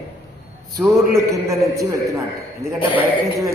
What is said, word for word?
సూర్యులు కింద నుంచి వెళ్తున్నాడు. ఎందుకంటే బయట నుంచి